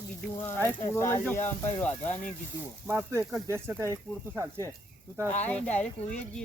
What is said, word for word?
કીધું આ પૂરો લઈ જાવ ભાઈ વાધવાની કીધું માર તો એક જ ભેંસ છે એક પૂરો તો ચાલશે તું તાર ડાયરેક્ટ કોઈ જ